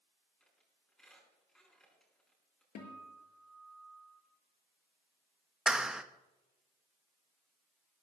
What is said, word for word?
(no speech)